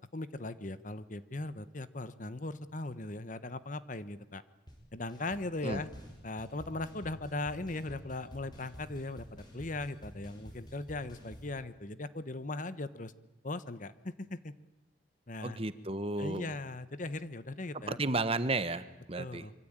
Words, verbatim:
Aku mikir lagi ya, kalau gap year berarti aku harus nganggur setahun gitu ya, nggak ada ngapa-ngapain gitu, Kak. Sedangkan gitu ya, Mmm. eee, teman-teman aku udah pada ini ya, udah pada mulai berangkat gitu ya, udah pada kuliah gitu, ada yang mungkin kerja gitu sebagian gitu, jadi aku di rumah aja terus, bosen, Kak. Oh Nah gitu. iya, jadi akhirnya ya udah deh gitu ya aku Pertimbangannya ya, betul. berarti?